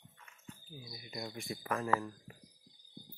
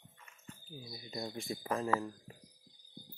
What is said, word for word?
Ini sudah habis dipanen.